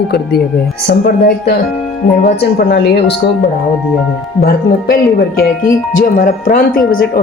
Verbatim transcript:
कर दिया गया। सांप्रदायिक निर्वाचन प्रणाली है उसको बढ़ावा दिया गया। भारत में पहली बार क्या है कि जो हमारा प्रांतीय बजट और